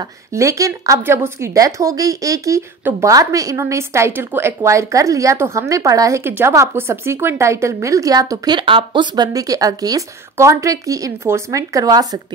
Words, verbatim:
लेकिन अब जब उसकी डेथ हो गई ए की, तो बाद में इन्होंने इस टाइटल को एक्वायर कर लिया। तो हमने पढ़ा है कि जब आपको सब्सिक्वेंट टाइटल मिल गया तो फिर आप उस बंदे के अगेंस्ट कॉन्ट्रैक्ट की इन्फोर्समेंट करवा सकते हैं।